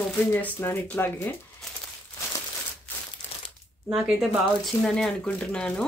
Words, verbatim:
Open చేస్తున్నాను ఇట్లాగే. నాకైతే బాగా వచ్చిందనే అనుకుంటున్నాను.